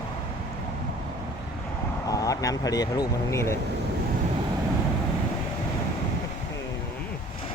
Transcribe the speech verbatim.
อ๋อน้ำทะเลทะลุมาตรงนี้เลย